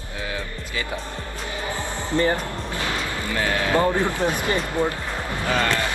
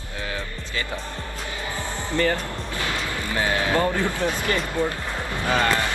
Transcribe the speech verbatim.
Uh, skata. Mer? Med... Vad har du gjort med en skateboard? Uh,